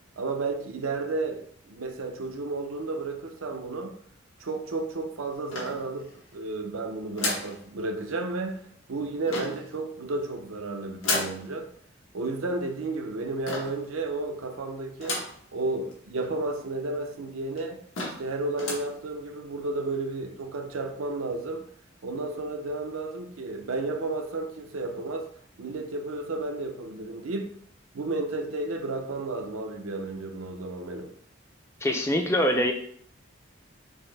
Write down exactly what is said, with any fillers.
Ama belki ileride mesela çocuğum olduğunda bırakırsam bunu çok çok çok fazla zarar alıp e, ben bunu bırakacağım ve bu yine bence çok, bu da çok zararlı bir durum olacak. O yüzden dediğin gibi benim yani önce o kafamdaki o yapamazsın edemezsin diyene işte her olayda yaptığım gibi burada da böyle bir tokat çarpmam lazım. Ondan sonra demem lazım ki ben yapamazsam kimse yapamaz. Millet yapıyorsa ben de yapabilirim deyip bu mentaliteyle bırakmam lazım abi bir an önce bunu o zaman benim. Kesinlikle öyle.